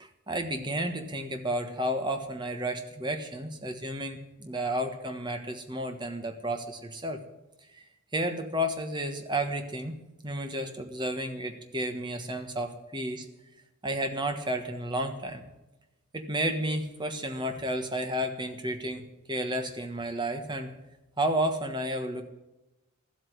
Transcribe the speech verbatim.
I began to think about how often I rush through actions, assuming the outcome matters more than the process itself. Here, the process is everything. Even just observing it gave me a sense of peace I had not felt in a long time. It made me question what else I have been treating carelessly in my life and how often I overlook